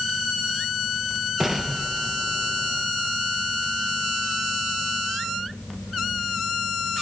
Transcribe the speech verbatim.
(no speech)